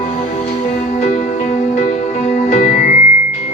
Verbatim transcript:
(no speech)